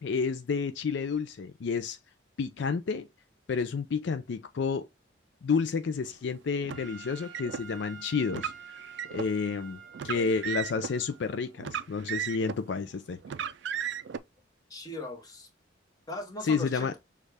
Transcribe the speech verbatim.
Es de chile dulce y es picante, pero es un picantico dulce que se siente delicioso, que se llaman chidos, eh, que las hace súper ricas. No sé si en tu país esté. Cheetos. ¿Sabes? No Sí, son se los llama, chetos.